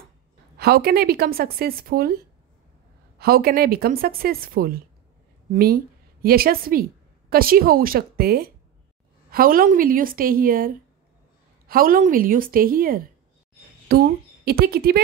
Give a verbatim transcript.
How can I become successful? How can I become successful? मी यशस्वी कशी होऊ शकते? How long will you stay here? How long will you stay here? तू इथे किती वेळ